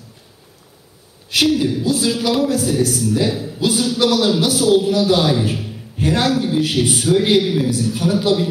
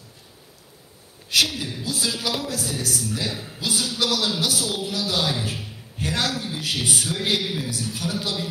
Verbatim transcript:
Şimdi bu zırtlama meselesinde bu zırtlamaların nasıl olduğuna dair herhangi bir şey söyleyebilmemizin, kanıtlayabilmemizin